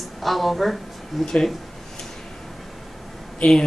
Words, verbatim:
all over. Okay. And